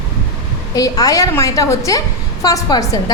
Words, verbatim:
এই আই আর মাইটা হচ্ছে first person.